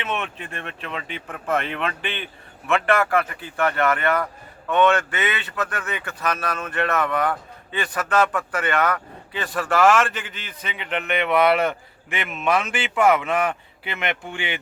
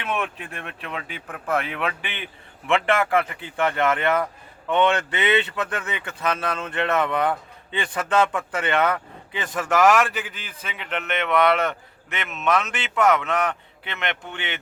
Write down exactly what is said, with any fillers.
ਮੋਰਚੇ ਦੇ ਵਿੱਚ ਵੱਡੀ ਭਰਪਾਈ ਵੱਡੀ ਵੱਡਾ ਇਕੱਠ ਕੀਤਾ ਜਾ ਰਿਹਾ ਔਰ ਦੇਸ਼ ਪੱਧਰ ਦੇ ਕਿਸਾਨਾਂ ਨੂੰ ਜਿਹੜਾ ਵਾ ਇਹ ਸੱਦਾ ਪੱਤਰ ਆ ਕਿ ਸਰਦਾਰ ਜਗਜੀਤ ਸਿੰਘ ਡੱਲੇਵਾਲ ਦੇ ਮਨ ਦੀ ਭਾਵਨਾ ਕਿ ਮੈਂ ਪੂਰੇ